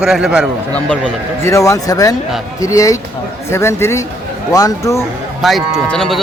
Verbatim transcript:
করে আসলে পারবো। নাম্বার বলো তো। Zero one seven three eight seven three one two five two.